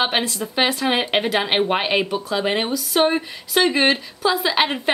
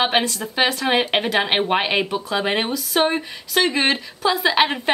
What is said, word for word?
And this is the first time I've ever done a Y A book club, and it was so, so good. Plus it added